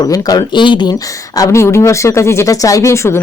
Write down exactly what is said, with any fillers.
করবেন, কারণ এই দিন আপনি ইউনিভার্সের কাছে যেটা চাইবেন শুধু